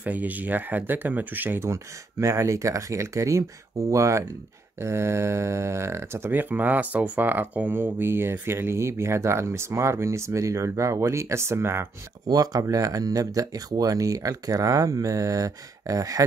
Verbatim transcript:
فهي جهة حادة كما تشاهدون. ما عليك أخي الكريم هو تطبيق ما سوف أقوم بفعله بهذا المسمار بالنسبة للعلبة وللسماعة. وقبل أن نبدأ إخواني الكرام، حل